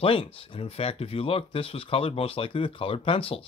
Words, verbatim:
planes. And in fact, if you look, this was colored most likely with colored pencils.